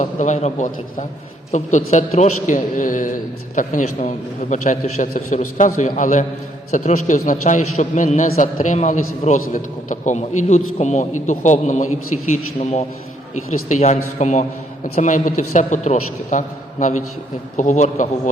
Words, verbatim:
Давай працювати, так? Тобто це трошки, так, звісно, вибачайте, що я це все розказую, але це трошки означає, щоб ми не затримались в розвитку такому, і людському, і духовному, і психічному, і християнському. Це має бути все потрошки, так? Навіть поговорка говорить.